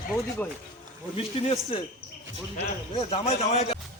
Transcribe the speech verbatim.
বৌদি কই মিষ্টি নিয়ে এসছে জামাই জামাই